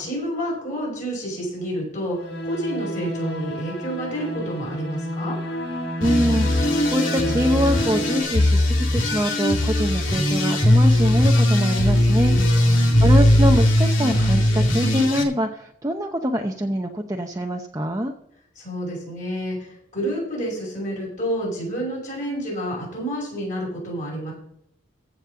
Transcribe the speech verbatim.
チームワークを重視しすぎると個人の成長に影響が出ることもありますか？うん、こういったチームワークを重視しすぎてしまうと個人の成長が後回しになることもありますね。バランスの難しさを感じた経験があれば、どんなことが一緒に残っていらっしゃいますか？そうですね。グループで進めると自分のチャレンジが後回しになることもあります。